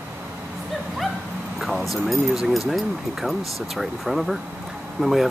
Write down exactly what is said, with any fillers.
Calls him in using his name. He comes, sits right in front of her. And then we have